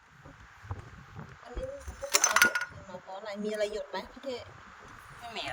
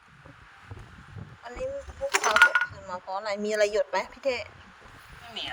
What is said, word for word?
อันนี้ลูกค้าส่งมาเพราะอะไรมีอะไรหยดไหมพี่เทไม่มี